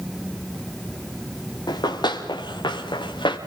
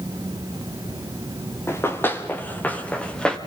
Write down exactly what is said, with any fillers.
(no speech)